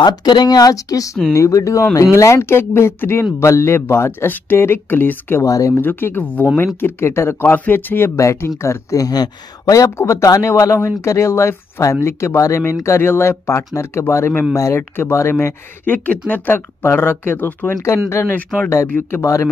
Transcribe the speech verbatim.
बात करेंगे आज की इस न्यू वीडियो में इंग्लैंड के एक बेहतरीन बल्लेबाज एस्टेरिक क्लिस के बारे में, जो कि एक वुमेन क्रिकेटर, काफी अच्छे ये बैटिंग करते हैं। वही आपको बताने वाला हूँ इनका रियल लाइफ फैमिली के बारे में, इनका रियल लाइफ पार्टनर के बारे में, मैरिड के बारे में, ये कितने तक पढ़ रखे दोस्तों, इनका इंटरनेशनल डेब्यू के बारे में।